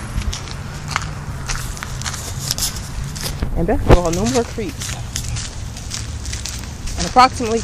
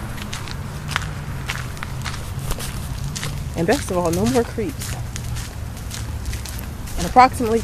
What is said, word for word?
And best of all, no more creeps. And approximately